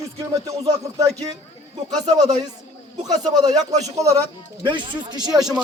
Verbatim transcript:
yüz kilometre uzaklıktaki bu kasabadayız. Bu kasabada yaklaşık olarak beş yüz kişi yaşamaktadır.